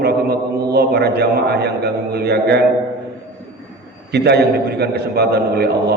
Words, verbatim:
Rahimakumullah, para jamaah yang kami muliakan, kita yang diberikan kesempatan oleh Allah